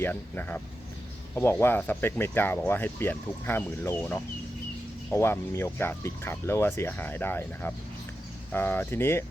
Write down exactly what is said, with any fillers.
เปลี่ยนนะครับเขาบอกว่าสเปคอเมริกาบอกว่าให้เปลี่ยนทุก ห้าหมื่น โลเนาะเพราะว่ามีโอกาสติดขัดแล้วว่าเสียหายได้นะครับทีนี้